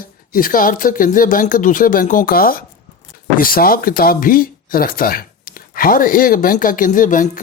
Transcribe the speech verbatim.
इसका अर्थ केंद्रीय बैंक दूसरे बैंकों का हिसाब किताब भी रखता है। हर एक बैंक का केंद्रीय बैंक